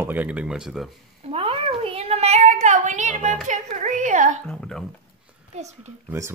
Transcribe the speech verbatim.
I don't think I can do much of the... Why are we in America? We need to move to Korea. No, we don't. Yes, we do. And this